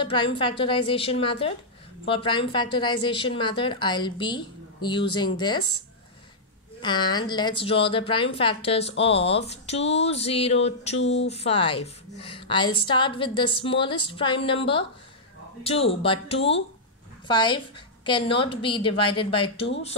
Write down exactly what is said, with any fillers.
the prime factorization method. For prime factorization method, I'll be using this. And let's draw the prime factors of two zero two five. I'll start with the smallest prime number, two, but two, five cannot be divided by two. So